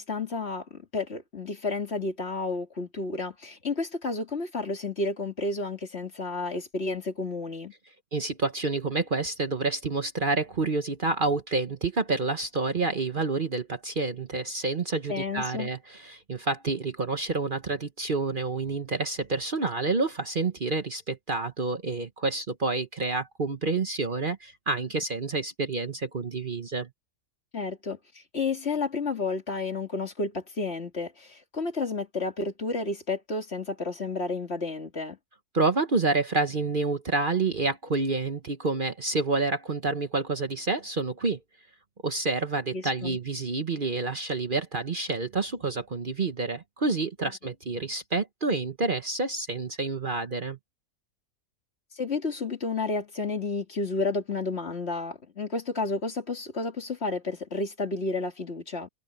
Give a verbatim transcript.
distanza mhmm, per differenza di età o cultura. In questo caso come farlo sentire compreso anche senza esperienze comuni? In situazioni come queste dovresti mostrare curiosità autentica per la storia e i valori del paziente, senza Penso. giudicare. Infatti, riconoscere una tradizione o un interesse personale lo fa sentire rispettato e questo poi crea comprensione anche senza esperienze condivise. Certo. E se è la prima volta e non conosco il paziente, come trasmettere apertura e rispetto senza però sembrare invadente? Prova ad usare frasi neutrali e accoglienti come se vuole raccontarmi qualcosa di sé, sono qui. Osserva Capisco. dettagli visibili e lascia libertà di scelta su cosa condividere, così trasmetti rispetto e interesse senza invadere. Se vedo subito una reazione di chiusura dopo una domanda, in questo caso cosa posso, cosa posso fare per s- ristabilire la fiducia?